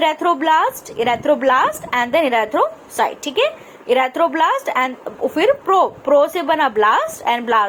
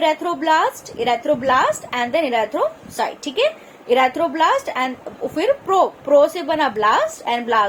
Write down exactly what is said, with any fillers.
इरेथ्रोब्लास्ट, इरेथ्रोब्लास्ट and then erythrocyte, ठीक है, इरेथ्रोब्लास्ट and फिर प्रो, प्रो से बना ब्लास्ट एंड ब्लास्ट